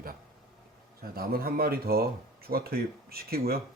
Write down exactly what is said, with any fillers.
자, 남은 한 마리 더 추가 투입 시키고요.